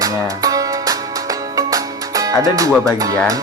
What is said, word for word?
Ada dua bagian